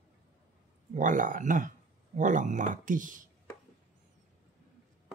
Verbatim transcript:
Voilà, nah, walang mati.